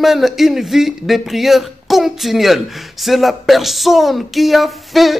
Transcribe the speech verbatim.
mène une vie de prière continuelle. C'est la personne qui a fait